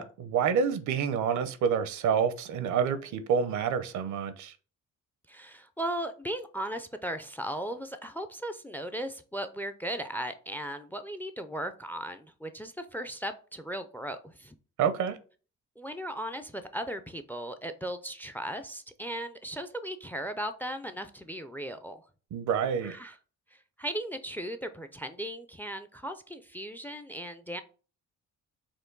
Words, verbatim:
Uh, Why does being honest with ourselves and other people matter so much? Well, being honest with ourselves helps us notice what we're good at and what we need to work on, which is the first step to real growth. Okay. When you're honest with other people, it builds trust and shows that we care about them enough to be real. Right. Hiding the truth or pretending can cause confusion and damage.